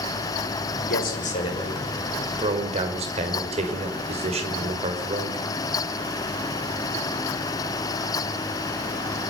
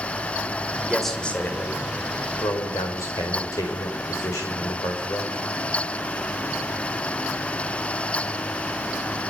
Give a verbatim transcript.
Yes, he said it when throwing down his pen and taking a position in the courtroom.